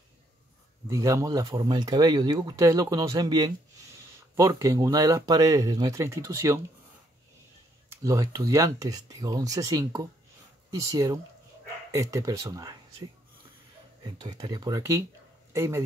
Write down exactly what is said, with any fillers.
digamos, la forma del cabello. Digo que ustedes lo conocen bien porque en una de las paredes de nuestra institución, los estudiantes de once cinco hicieron este personaje, ¿sí? Entonces estaría por aquí e inmediatamente